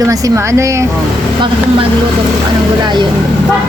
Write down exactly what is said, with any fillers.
Naman si Ma, ano eh, bakit magluto kung anong gulayon?